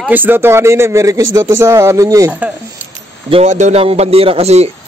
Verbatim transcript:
Request daw to kanina, may request daw to sa ano niya eh. Gawa daw ng bandera kasi